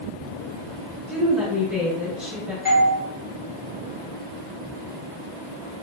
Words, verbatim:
Didn't let me bathe it, she bet.